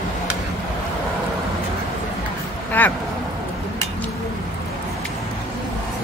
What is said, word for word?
ครับ